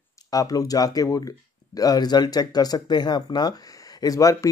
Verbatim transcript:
आप लोग जाके वो रिज़ल्ट चेक कर सकते हैं अपना। इस बार